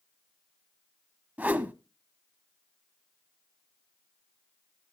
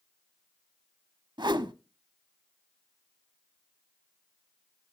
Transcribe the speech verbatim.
(no speech)